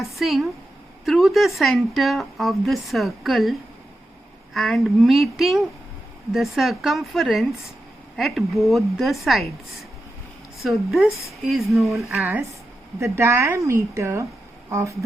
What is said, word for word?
passing through the center of the circle and meeting the circumference at both the sides. So this is known as the diameter of the